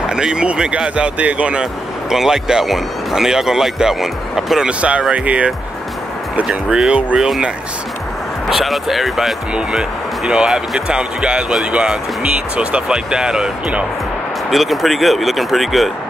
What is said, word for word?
I know you movement guys out there gonna gonna like that one. I know y'all gonna like that one. I put it on the side right here, looking real, real nice. Shout out to everybody at the movement. You know, I have a good time with you guys, whether you go out to meets or stuff like that, or you know, we looking pretty good. We looking pretty good.